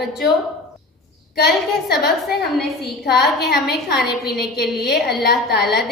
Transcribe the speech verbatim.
बच्चों, कल के सबक से हमने सीखा कि हमें खाने पीने के लिए अल्लाह ताला